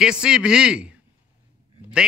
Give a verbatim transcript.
किसी भी